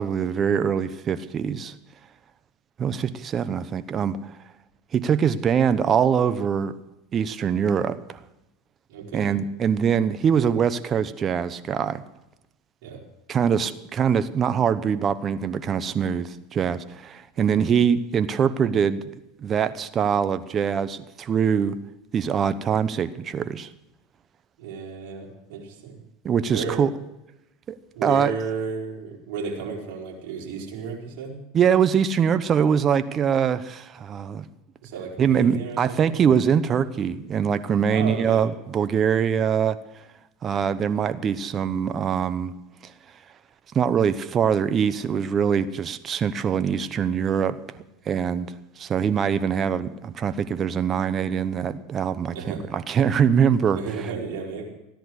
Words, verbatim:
the very early fifties. It was fifty-seven, I think. Um, he took his band all over Eastern Europe. Okay. And and then he was a West Coast jazz guy. Yeah. Kind of, kind of not hard bebop or anything, but kind of smooth jazz. And then he interpreted that style of jazz through these odd time signatures. Yeah, interesting. Which is where, cool. Where uh, were they coming from? Like it was Eastern Europe, you said? Yeah, it was Eastern Europe. So it was like, uh, uh, like him, I think he was in Turkey and like Romania, oh. Bulgaria. Uh, there might be some, um, it's not really farther east. It was really just Central and Eastern Europe. And so he might even have a, I'm trying to think if there's a nine eight in that album. I can't, I can't remember.